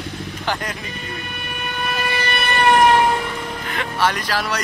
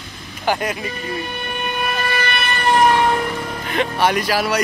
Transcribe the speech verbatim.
Tyre निकली हुई आलिशान भाई।